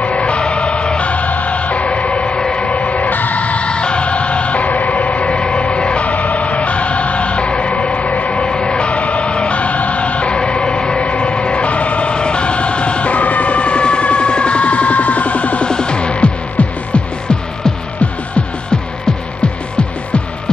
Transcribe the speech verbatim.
(no speech)